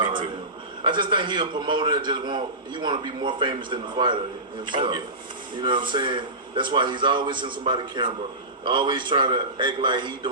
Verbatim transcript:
too. I just think he a promoter that just want he want to be more famous than the fighter himself. Oh, yeah. You know what I'm saying? That's why he's always in somebody's camera, always trying to act like he.